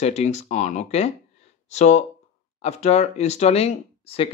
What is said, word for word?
settings on. Okay, so after installing second